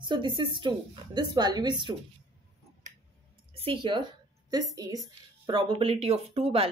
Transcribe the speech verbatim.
So this is true. This value is true. See here, this is probability of two values.